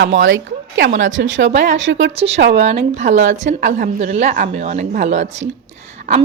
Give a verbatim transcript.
আসসালামু আলাইকুম, কেমন আছেন সবাই? আশা করছি সবাই অনেক ভালো আছেন। আলহামদুলিল্লাহ আমিও অনেক ভালো আছি।